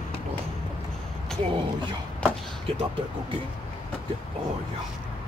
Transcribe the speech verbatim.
Oh yeah. Get up there, Cookie. Get, oh yeah.